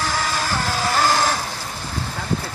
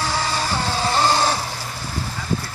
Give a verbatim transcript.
(no speech)